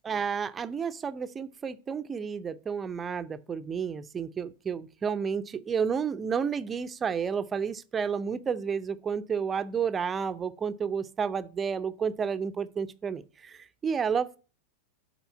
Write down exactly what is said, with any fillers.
A a minha sogra sempre foi tão querida, tão amada por mim, assim, que eu que eu realmente eu não não neguei isso a ela, eu falei isso pra ela muitas vezes, o quanto eu adorava, o quanto eu gostava dela, o quanto ela era importante pra mim. E ela